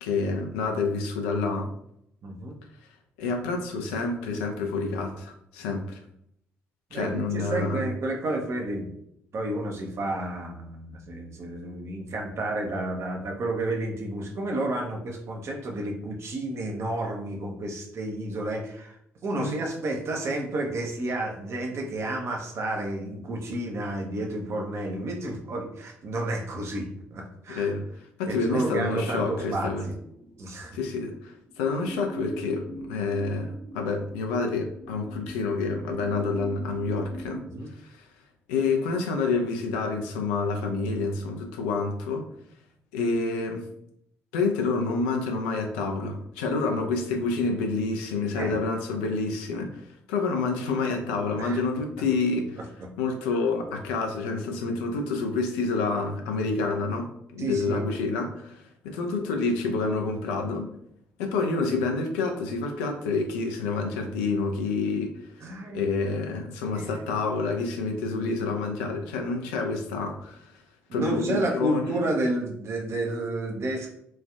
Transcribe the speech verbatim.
che è nata e vissuta là, Mhm. e a pranzo sempre, sempre fuori casa, sempre. Cioè, Eh, non... C'è sempre quelle cose fredde, poi uno si fa se- se- incantare da, da- da quello che vede in T V. Siccome loro hanno questo concetto delle cucine enormi con queste isole, uno si aspetta sempre che sia gente che ama stare in cucina e dietro i fornelli, invece poi non è così. Vero. Infatti per Vedi me è loro che stato uno hanno tanto shock questa cosa. spazio. Sì, sì, è stato uno shock perché, eh, vabbè, mio padre ha un cugino che, vabbè, è nato da- a New York, Mhm. e quando siamo andati a visitare, insomma, la famiglia, insomma, tutto quanto, e praticamente loro non mangiano mai a tavola, cioè loro hanno queste cucine bellissime, sale da Eh. pranzo bellissime, però poi non mangiano mai a tavola, mangiano tutti molto a caso, cioè nel senso mettono tutto su quest'isola americana, no? Sì, Della sì. cucina, mettono tutto lì il cibo che hanno comprato e poi ognuno si prende il piatto, si fa il piatto e chi se ne va in giardino, chi eh, insomma sta a tavola, chi si mette sull'isola a mangiare, cioè non c'è questa proprio Non c'è la unione. cultura del, de- del desk